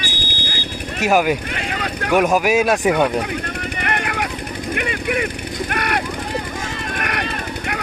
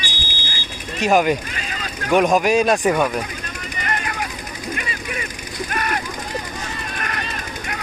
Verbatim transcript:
কি হবে, গোল হবে না সেভ হবে?